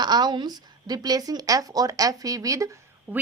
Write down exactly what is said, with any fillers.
ounce, replacing F or Fe with